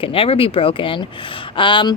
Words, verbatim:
can never be broken. Um,